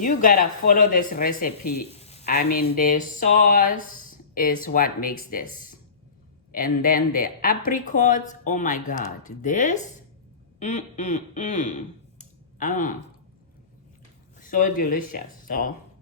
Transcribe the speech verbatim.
You gotta follow this recipe. I mean, the sauce is what makes this. And then the apricots, oh my God, this, mm-mm-mm, oh, so delicious, so.